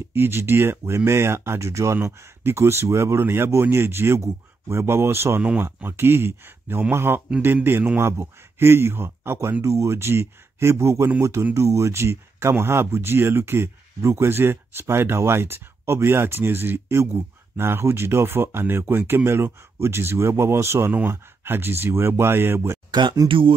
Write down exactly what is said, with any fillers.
ijidie wee mee ya ajụjụ ọnụ dịka o si wee bụrụ na ya bụ onye eji egwu wee gbaba ọsọ ọnụnwa maka ihi na ọmaha ndị ndị nụnwa bụ ha eyighọ akwa ndị uwe ojii ha ebughokwanụ moto ndị uwe ojii kama ha bụ G L K burukwezie Spider White. Ọ bụ ya tinyeziri egwu na ahụ Jideofor Anekwe nke merụ o jizi wee gbaba ọsọ ọnụnwa ha jizi wee gbaa ya egbe ka ndị uwe